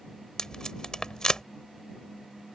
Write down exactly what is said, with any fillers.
(no speech)